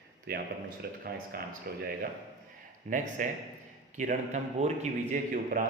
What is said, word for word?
तो यहाँ पर नुसरत खां इसका आंसर हो जाएगा। नेक्स्ट है कि रणथंभौर की विजय के उपरांत